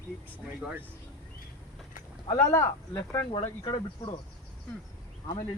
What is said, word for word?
ಅಲ್ಲ ಅಲ್ಲ left hand ಒಳಗೆ ಈ ಕಡೆ ಬಿಟ್ಬಿಡು ಆಮೇಲೆ